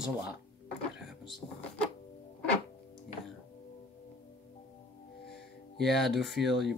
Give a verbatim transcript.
a lot. It happens a lot. Yeah. Yeah, I do feel you